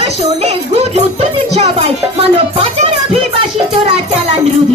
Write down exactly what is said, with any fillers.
শোনে গুরুত্ব দিন সবাই মানব পাচার অভিবাসী তোরা চালান রুধি